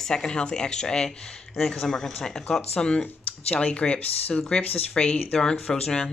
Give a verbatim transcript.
second Healthy Extra A, and then because I'm working tonight, I've got some jelly grapes. So the grapes is free, they aren't frozen or anything.